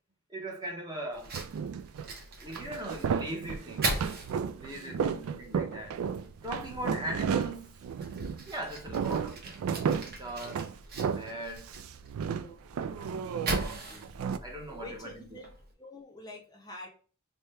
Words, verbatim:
It was kind of a, you don't know, it's a lazy thing. Lazy thing, things like that. Talking about animals, yeah, there's a lot of dogs, bears. Oh, I don't know what, Which what is it is. you like had